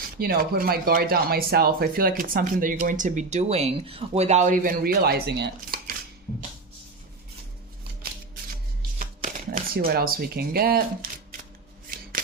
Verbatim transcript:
you know, put my guard down myself. I feel like it's something that you're going to be doing without even realizing it. Let's see what else we can get.